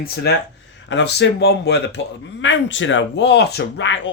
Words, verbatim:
internet, and I've seen one where they put a mountain of water right up